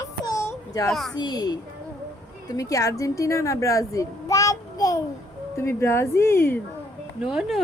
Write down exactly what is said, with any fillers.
Jersey. তুমি কি Argentina না ব্রাজিল? তুমি ব্রাজিল? No no